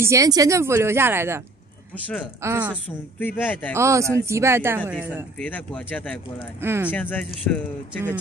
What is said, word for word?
以前前政府留下来的。不是，这是从对外带过来，哦，从迪拜带回来的，别的国家带过来。嗯，现在就是这个。